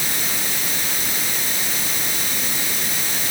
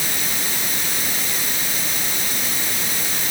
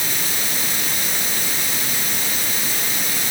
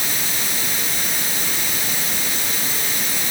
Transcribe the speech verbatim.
(no speech)